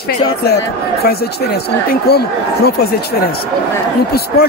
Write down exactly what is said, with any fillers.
Ser atleta faz a diferença. Não tem como não fazer diferença. No esporte